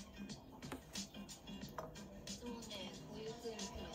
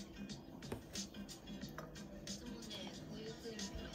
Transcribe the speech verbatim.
そうね、こういう風に